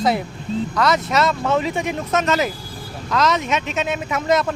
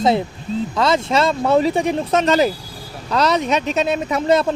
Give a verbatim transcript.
साहेब, आज ह्या माऊलीचं जे नुकसान झालंय, आज ह्या ठिकाणी आम्ही थांबलोय. आपण